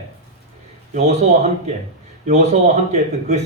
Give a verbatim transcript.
요소와 함께 요소와 함께 했던 그